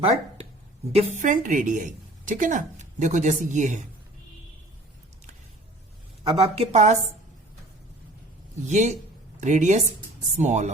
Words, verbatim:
But different radii, ठीक है ना। देखो जैसे ये है, अब आपके पास ये रेडियस स्मॉल